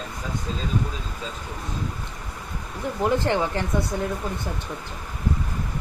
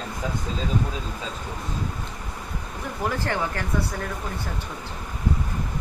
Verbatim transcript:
Cancer সেলের উপরে research করছে। বলেছে একবার ক্যান্সার সেলের উপর রিসার্চ করছে।